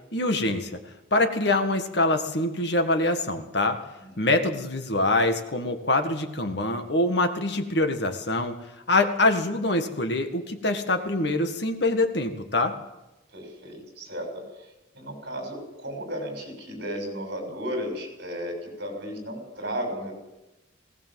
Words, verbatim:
E urgência, para criar uma escala simples de avaliação, tá? Métodos visuais, como o quadro de Kanban ou matriz de priorização, a- ajudam a escolher o que testar primeiro sem perder tempo, tá? Perfeito, certo. E no caso, como garantir que ideias inovadoras, eh, que talvez não tragam